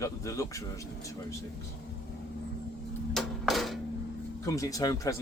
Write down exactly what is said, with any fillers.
Got the deluxe version of two oh six. Comes in its own present.